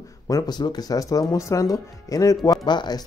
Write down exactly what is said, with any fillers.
Bueno, pues es lo que se ha estado mostrando, en el cual va a estar